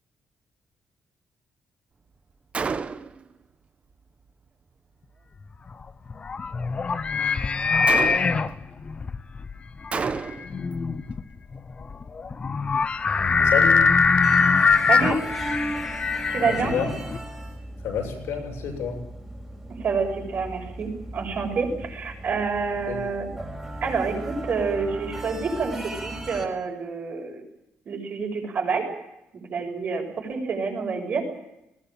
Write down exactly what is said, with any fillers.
Salut. Salut. Tu vas bien? Ça va super, merci et toi? Ça va super, merci. Enchantée. Euh, alors écoute, euh, j'ai choisi comme topic euh, le, le sujet du travail, donc la vie euh, professionnelle on va dire.